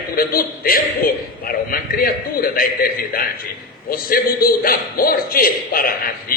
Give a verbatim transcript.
do tempo para uma criatura da eternidade. Você mudou da morte para a vida.